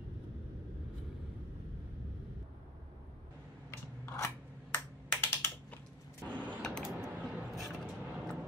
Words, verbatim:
(no speech)